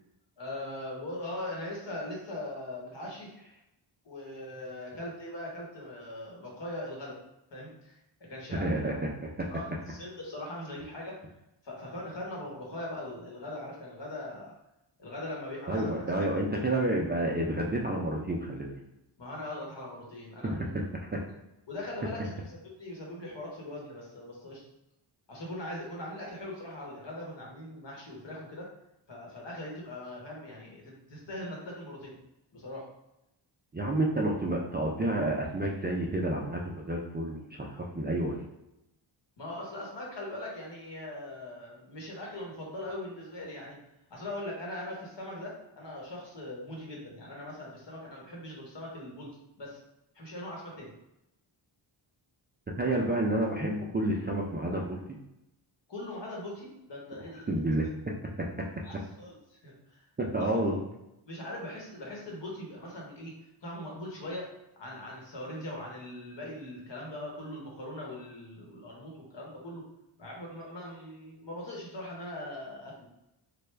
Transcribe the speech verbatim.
أه بقول اه انا لسه لسه متعشي. واكلت ايه بقى؟ اكلت آه، بقايا الغدا، فاهم؟ ما كانش يعني. اه كانت الصيد الصراحه مش هجيب حاجه. ف- فخدنا خدنا بقايا بقى الغدا، عارف يعني الغدا. الغدا لما بيبقى مثلا ايوه ايوه، انت كده بيبقى اتغديت على مرتين، خلي بالك. ما هو انا غلط على مرتين انا. وده خلي بالك يعني بيسبب لي بيسبب لي حوارات في الوزن، بس بس قشطه. عشان كنا عايز كنا عاملين اكل حلو بصراحه على الغدا، كنا عاملين محشي وفراخ وكده. ف... فالاكله دي تبقى فاهم يعني تت- تستاهل انها تاكل مرتين بصراحه. يا عم انت لو تبقى تقضيها اسماك زي كده العمليه تبقى زي الفل، ومش هتخاف من اي وجه. ما هو اصل اسماك خلي بالك يعني آه، مش الاكله المفضله قوي بالنسبه لي يعني. اصل اقول لك انا انا في السمك ده انا شخص مودي جدا يعني. انا مثلا في السمك انا ما بحبش غير السمك البلطي بس. ما بحبش اي نوع اسماك تاني. تخيل بقى ان انا بحب كل السمك ما عدا البلطي. كله ما عدا البلطي. ده انت ايه ده اقسم انت بالله. عكسي خالص. اه اصل والله. مش عارف، بحس بحس البلطي بيبقى مثلا ايه طعمه مقبول شويه عن عن السواردية وعن الباقي الكلام ده بقى كله، المكرونه وال- والقرموط والكلام ده كله. ما ما ما, ما بطيقش بصراحه ان انا اكله.